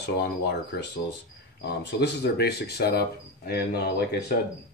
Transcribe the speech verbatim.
also on the water crystals. Um, so this is their basic setup, and uh, like I said,